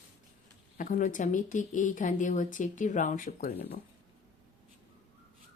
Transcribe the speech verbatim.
এখন হচ্ছে আমি ঠিক এইখান দিয়ে হচ্ছে একটি রাউন্ড শেপ করে নেব।